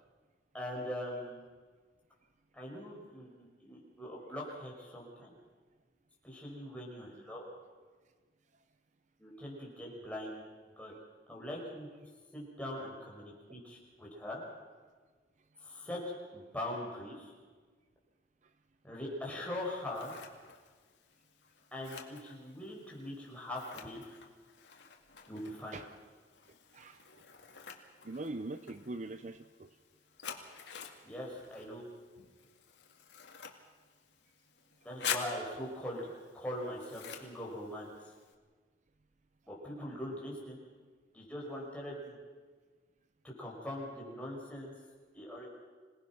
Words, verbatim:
And um, I know you, you, you're a blockhead sometimes, especially when you're in love. You tend to get blind, but I would like you to sit down and communicate with her, set boundaries, reassure her, and if she's willing to meet you halfway, you'll be fine. You know, you make a good relationship coach. Yes, I know. That's why I so call, call myself king of romance. But people don't listen. They just want therapy to confirm the nonsense they already